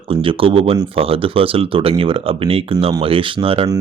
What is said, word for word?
കുഞ്ചാക്കോ ബോബൻ, ഫഹദ് ഫാസിൽ തുടങ്ങിയവർ അഭിനയിക്കുന്ന മഹേഷ് നാരായണൻ